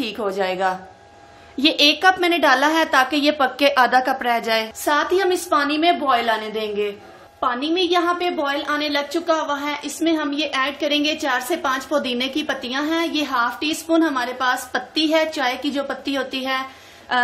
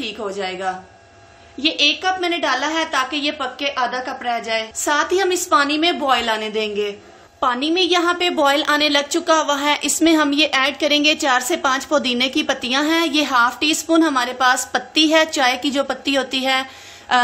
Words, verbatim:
ठीक हो जाएगा। ये एक कप मैंने डाला है ताकि ये पक के आधा कप रह जाए। साथ ही हम इस पानी में बॉईल आने देंगे। पानी में यहाँ पे बॉईल आने लग चुका हुआ है। इसमें हम ये ऐड करेंगे चार से पांच पुदीने की पत्तियां हैं। ये हाफ टी स्पून हमारे पास पत्ती है, चाय की जो पत्ती होती है।